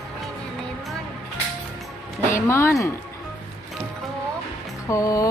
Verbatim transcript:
เลมอน โค้ก โค้ก